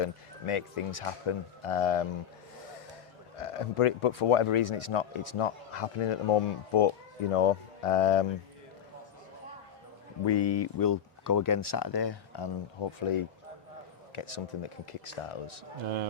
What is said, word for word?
and make things happen. Um, uh, but it, but for whatever reason, it's not it's not happening at the moment. But you know, um, we will go again Saturday and hopefully get something that can kickstart us. Uh,